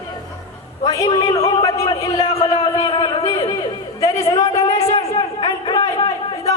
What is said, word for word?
وَإِن مِّنْ أُمَّةٍ إِلَّا خَلَا فِيهَا نَذِيرٌ. There is not a nation and tribe